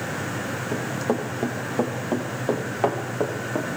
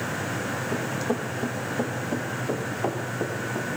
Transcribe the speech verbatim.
(no speech)